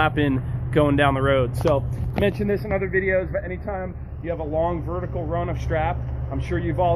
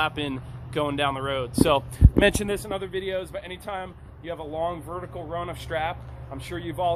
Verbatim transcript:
happen going down the road. So I mentioned this in other videos, but anytime you have a long vertical run of strap, I'm sure you've all